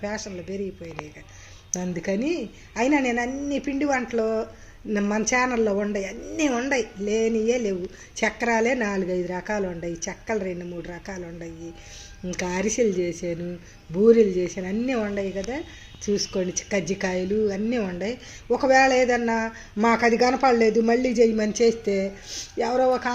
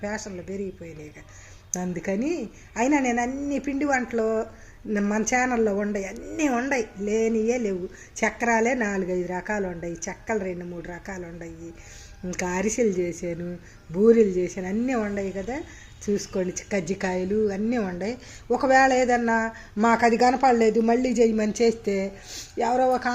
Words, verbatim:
ఫ్యాషన్లు పెరిగిపోయినాయి. అందుకని అయినా నేను అన్ని పిండి వంటలు మన ఛానల్లో ఉండయి, అన్నీ ఉండయి, లేనియే లేవు. చక్రాలే నాలుగైదు రకాలు ఉండయి, చెక్కలు రెండు మూడు రకాలు ఉండయి, ఇంకా అరిసెలు చేశాను, బూరెలు చేశాను, అన్నీ ఉండయి కదా చూసుకోండి. కజ్జికాయలు అన్నీ ఉండయి. ఒకవేళ ఏదన్నా మాకు అది కనపడలేదు మళ్ళీ చేయమని చేస్తే ఎవరో ఒక